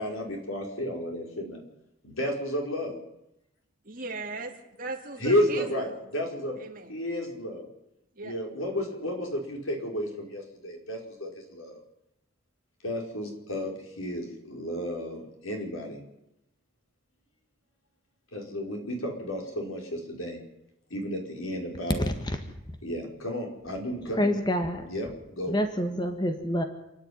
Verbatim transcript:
Now, not before I say all of that shit now. Vessels of love. Yes, vessels his of his love. Right. Vessels of Amen. His love. Yeah. You know, what was what was the few takeaways from yesterday? Vessels of his love. Vessels of his love. Anybody? Vessels. We, we talked about so much yesterday, even at the end about. Yeah, come on. I do. Come Praise on. God. Yeah, go. Vessels of his love.